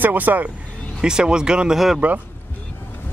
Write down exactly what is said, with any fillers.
He said, what's up? He said, what's good in the hood, bro?